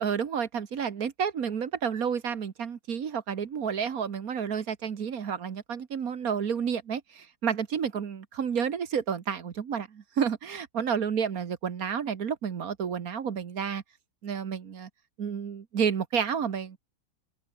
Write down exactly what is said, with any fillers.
Ừ, đúng rồi, thậm chí là đến Tết mình mới bắt đầu lôi ra mình trang trí, hoặc là đến mùa lễ hội mình bắt đầu lôi ra trang trí này, hoặc là những có những cái món đồ lưu niệm ấy, mà thậm chí mình còn không nhớ đến cái sự tồn tại của chúng bạn ạ. Món đồ lưu niệm này, rồi quần áo này, đến lúc mình mở tủ quần áo của mình ra, ờ, mình, ờ, ừm, nhìn một cái áo mà mình